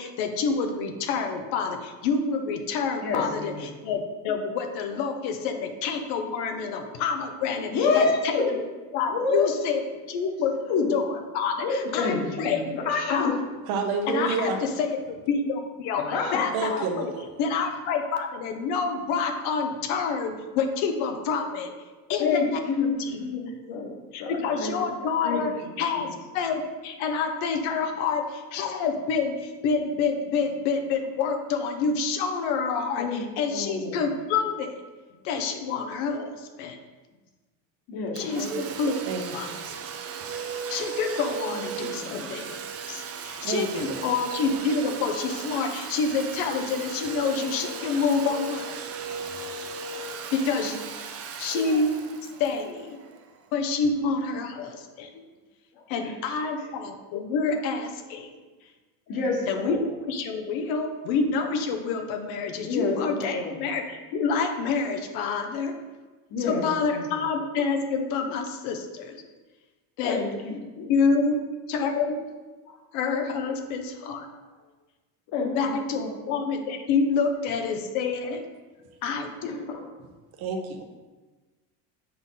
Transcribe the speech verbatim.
that you would return, Father. You would return, yes. Father, the, the, the, what the locust and the cankerworm and the pomegranate has taken. God, you said you would restore, Father. I pray, Hallelujah. And I have to say it to be your will. That then I pray, Father, that no rock unturned would keep them from it. In the name of Jesus. Because your daughter has faith, and I think her heart has been, been, been, been, been, been worked on. You've shown her her heart, and she's concluded that she wants her husband. Yes. She's concluded, she could go on and do some things. She can go on. She's beautiful. She's smart. She's intelligent, and she knows you. She can move on because she's standing. But she wants her husband. And I thought that we're asking. Yes. And we know it's your will. We know it's your will for marriage. It's yes. You ordained marriage. You like marriage, Father. Yes. So, Father, I'm asking for my sisters that you turn her husband's heart back to a woman that he looked at and said, I do. Thank you.